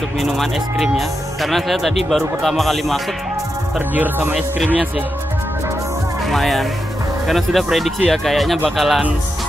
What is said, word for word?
untuk minuman es krimnya, karena saya tadi baru pertama kali masuk tergiur sama es krimnya sih, lumayan. Karena sudah prediksi ya kayaknya bakalan